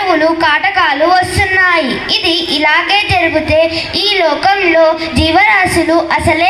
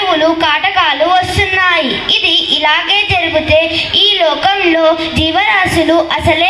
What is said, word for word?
కాటకాలు వస్తున్నాయి. ఇది ఇలాగే జరిగితే ఈ లోకంలో జీవరాశులు అసలే